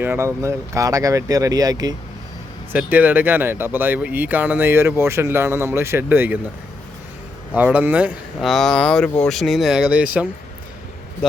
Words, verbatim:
ഇവിടെ ഒന്ന് കാടൊക്കെ വെട്ടി റെഡിയാക്കി സെറ്റ് ചെയ്തെടുക്കാനായിട്ട്. അപ്പോൾ ഈ കാണുന്ന ഈ ഒരു പോർഷനിലാണ് നമ്മൾ ഷെഡ് വയ്ക്കുന്നത്. അവിടെ നിന്ന് ആ ഒരു പോർഷനിൽ നിന്ന് ഏകദേശം